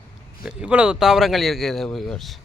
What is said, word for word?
இவ்வளவு தாவரங்கள் இருக்குது வியூவர்ஸ்.